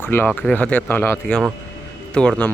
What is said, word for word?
ਖਲਾ ਕੇ ਹਦਾਇਤਾਂ ਲਾਤੀਆਂ ਵਾ ਤੋੜਨਾ